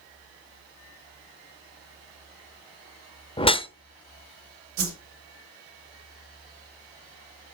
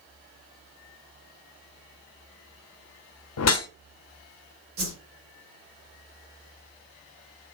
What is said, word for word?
(no speech)